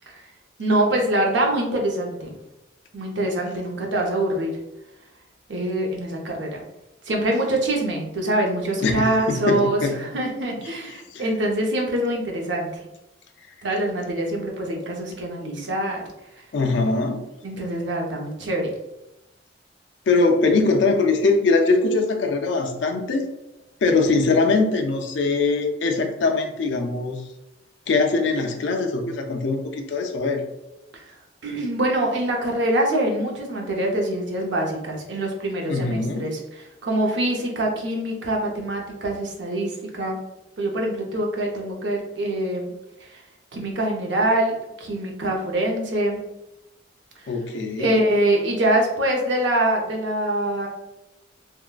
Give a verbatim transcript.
No, pues la verdad, muy interesante. Muy interesante, nunca te vas a aburrir eh, en esa carrera. Siempre hay mucho chisme, tú sabes, muchos casos. Entonces siempre es muy interesante. Todas las materias siempre pues hay casos que analizar. Ajá. Entonces la verdad, muy chévere. Pero vení, contame, porque es que, mira, yo escucho esta carrera bastante, pero sinceramente no sé exactamente, digamos, qué hacen en las clases, o que se contame un poquito de eso, a ver. Bueno, en la carrera se ven muchas materias de ciencias básicas en los primeros Ujú. semestres, como física, química, matemáticas, estadística. Pues yo, por ejemplo, tuve que, tengo que ver eh, química general, química forense, Ok. eh, y ya después de la, de la